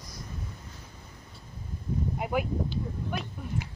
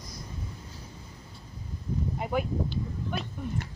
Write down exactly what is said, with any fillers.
Ay, boy. Boy.